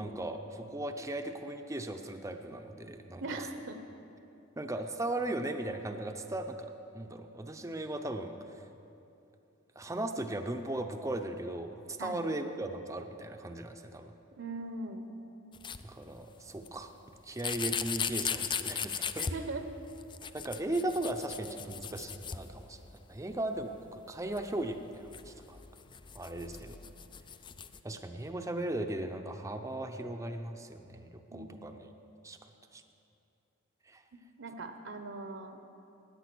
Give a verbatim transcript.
なんかそこは気合でコミュニケーションするタイプなので、なんかなんか伝わるよねみたいな感じが伝わなんかなんだろう、私の英語は多分話すときは文法がぶっ壊れてるけど伝わる英語ではなんかあるみたいな感じなんですね多分。うん。だからそうか、気合でコミュニケーションするなんか映画とかは確かにちょっと難しいなかもしれない。映画はでも会話表現みたいな口とかあれですけど、確かに英語喋るだけでなんか幅は広がりますよね、旅行とかね。確かに確かに。なんかあのー